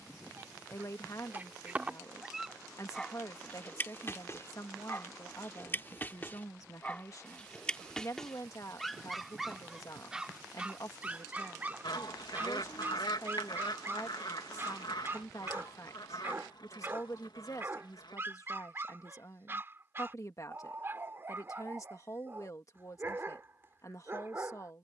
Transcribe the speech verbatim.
They laid hand on the three towers, and supposed they had circumvented some one or other of Goujon's machinations. He never went out without a book under his arm, and he often returned with two. This was a tale of a tribesman sum of ten thousand francs, which was all that he possessed in his brother's right and his own. Property about it, that it turns the whole will towards effort, and the whole soul